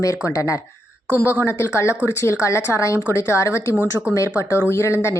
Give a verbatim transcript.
மேற்கொண்டனர். கும்பகோணத்தில் கள்ளக்குறிச்சியில் கள்ளச்சாராயம் குடித்து அறுபத்தி மூன்றுக்கும் மேற்பட்டோர் உயிரிழந்த